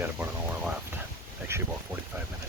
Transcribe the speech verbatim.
Got to burn an hour left. Actually about forty-five minutes.